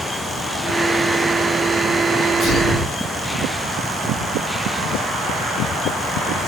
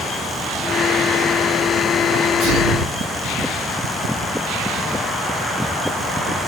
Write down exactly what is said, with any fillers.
(no speech)